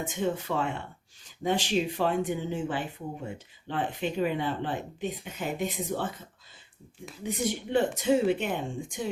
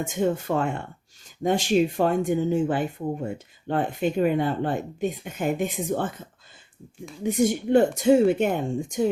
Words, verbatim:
to a fire. That's you finding a new way forward, like figuring out like this, okay, this is what I can, this is, look, two again, the two.